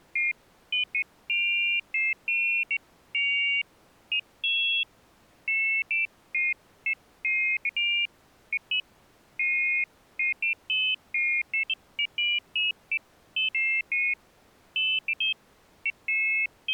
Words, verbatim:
(no speech)